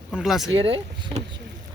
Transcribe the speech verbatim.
কোন ক্লাসে?